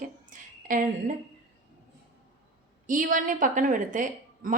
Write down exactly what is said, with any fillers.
okay, and ఈ వన్ని పక్కన పెడితే